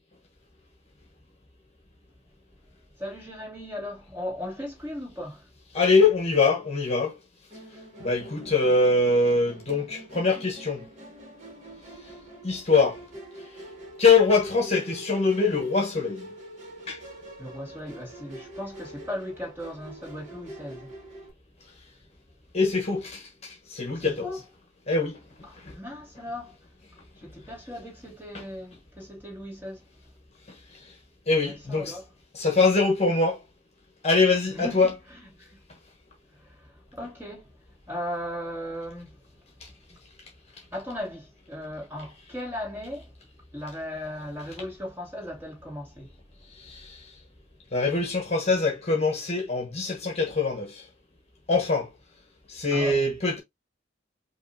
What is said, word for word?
Salut Jérémy, alors, on, on le fait ce quiz ou pas? Allez, on y va, on y va. Bah écoute, euh, donc, première question. Histoire. Quel roi de France a été surnommé le roi soleil? Le roi soleil, bah je pense que c'est pas Louis quatorze, hein, ça doit être Louis seize. Et c'est faux, c'est Louis quatorze. Eh oui. Oh, mince alors, j'étais persuadé que c'était que c'était Louis seize. Eh oui, ça donc va. Ça fait un zéro pour moi. Allez, vas-y, à toi. Ok. Euh... À ton avis, euh, en quelle année la, ré... la Révolution française a-t-elle commencé? La Révolution française a commencé en mille sept cent quatre-vingt-neuf. Enfin, c'est ah ouais. peut-être